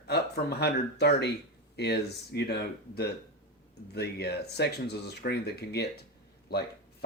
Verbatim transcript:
Up from one hundred thirty is, you know, the the uh, sections of the screen that can get like